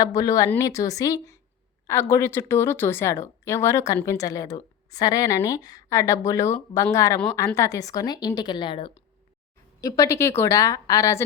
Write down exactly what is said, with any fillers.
డబ్బులు అన్నీ చూసి ఆ గుడి చుట్టూరు చూశాడు. ఎవరూ కనిపించలేదు. సరేనని ఆ డబ్బులు బంగారము అంతా తీసుకొని ఇంటికి వెళ్ళాడు. ఇప్పటికీ కూడా ఆ రజని